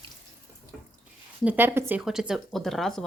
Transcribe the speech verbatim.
Не терпиться і хочеться одразу